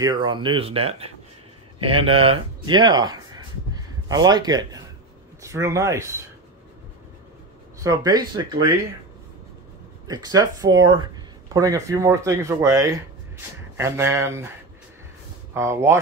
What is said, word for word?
here on Newsnet, and uh, yeah, I like it. It's real nice. So basically, except for putting a few more things away and then uh, washing